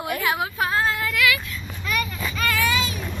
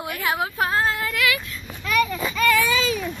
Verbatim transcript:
We have a party. Hey, hey.